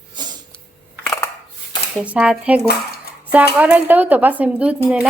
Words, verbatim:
તે શાક થઈ ગયું. શાક અરલ દઉં તો પાછું એમ દૂધ ને